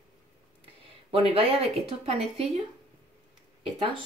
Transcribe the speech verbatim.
Bueno, y vais a ver que estos panecillos están